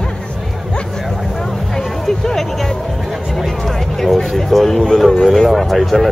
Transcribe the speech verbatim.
No, si todo el mundo le duele la bajadita.